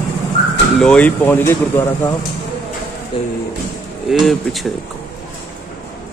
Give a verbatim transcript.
लो ही पहुंच गए गुरुद्वारा साहब। ये पिछे देखो